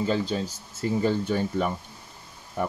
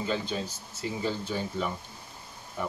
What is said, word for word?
single joint, single joint lang.